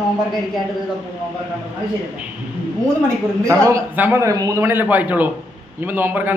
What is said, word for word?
നോമ്പർ കഴിക്കാണ്ട് നോമ്പർ അത് ശരിയല്ല. മൂന്ന് മണിക്കൂർ സംഭവം മൂന്ന് മണിയല്ലേ പോയിട്ടുള്ളൂ. ഇനിയിപ്പോൾ നോമ്പറക്കാൻ